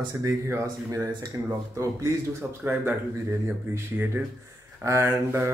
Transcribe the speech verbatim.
से देखेगा मेरा सेकंड व्लॉग, तो please do subscribe, that will be really appreciated. And